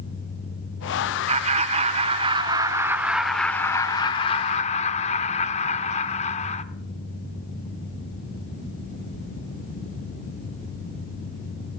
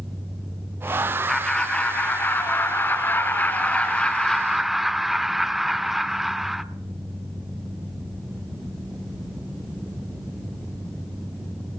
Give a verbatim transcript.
(no speech)